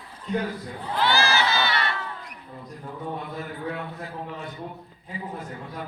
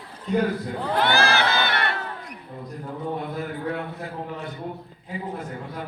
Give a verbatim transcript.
기다려주세요. 어, 지금 너무너무 감사드리고요. 항상 건강하시고 행복하세요. 감사합니다.